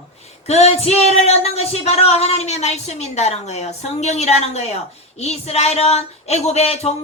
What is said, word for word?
그 지혜를 얻는 것이 바로 하나님의 말씀이라는 거예요. 성경이라는 거예요. 이스라엘은 애굽의 종